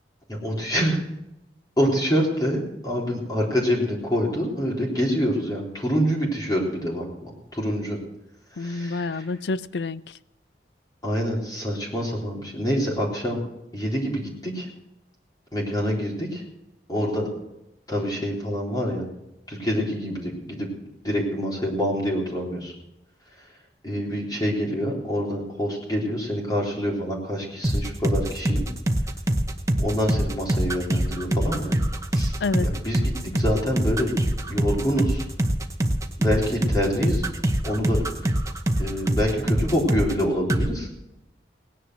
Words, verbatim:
Ya o tişört, o tişörtle abim arka cebine koydu. Öyle geziyoruz yani. Turuncu bir tişört bir de bak. Turuncu. Hmm, bayağı da cırt bir renk. Aynen saçma sapan bir şey. Neyse akşam yedi gibi gittik. Mekana girdik. Orada tabii şey falan var ya. Türkiye'deki gibi de gidip direkt bir masaya bam diye oturamıyorsun. Ee, bir şey geliyor. Orada host geliyor. Seni karşılıyor falan. Kaç kişisin şu kadar kişiyim. Onlar seni masaya yönlendiriyor falan. Ya Evet. biz gittik zaten böyle yorgunuz. Belki terliyiz. Onu da e, belki kötü kokuyor bile olabiliriz.